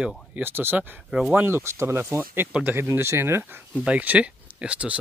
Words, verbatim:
यस्तो छ र वान लुक्स तपाईलाई फोन एकपल्ट देखाइदिँदैछु। यहाँनिर बाइक चाहिँ यस्तो छ।